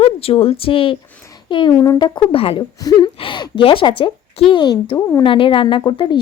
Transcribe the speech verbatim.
জ্বলছে, এই উনুনটা খুব ভালো। গ্যাস আছে কিন্তু উনানে রান্না করতে